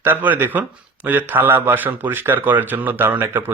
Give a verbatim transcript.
তারপরে দেখুন ওই যে থালা বাসন পরিষ্কার করার জন্য দারুণ একটা